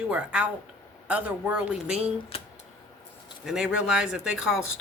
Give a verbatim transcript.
you are out otherworldly being, and they realize that they cause